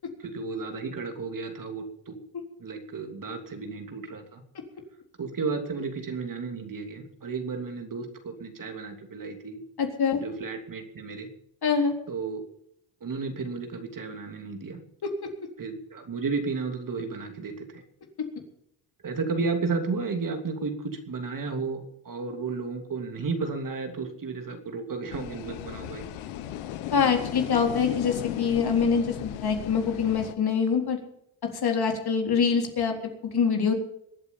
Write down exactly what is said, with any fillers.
क्योंकि वो ज़्यादा ही कड़क हो गया था, वो तो लाइक दाँत से भी नहीं टूट रहा था। तो उसके बाद से मुझे किचन में जाने नहीं दिया गया और एक बार मैंने दोस्त को अपनी चाय बना के पिलाई थी, अच्छा। जो फ्लैटमेट थे मेरे, हाँ, हाँ। तो उन्होंने फिर मुझे कभी चाय बनाने नहीं दिया। फिर अ, मुझे भी पीना होता तो वही बना के देते थे। तो ऐसा कभी आपके साथ हुआ है कि आपने कोई कुछ बनाया हो और वो लोगों को नहीं पसंद आया तो उसकी वज़ह से आपको रोका गया हो कि मत बनाओ भाई? हाँ, एक्चुअली क्या होता है कि जैसे कि अ, मैंने जैसे बताया कि मैं कुकिंग में अच्छी नहीं हूँ, बट अक्सर आजकल रील्स पे आप कुकिंग वीडियो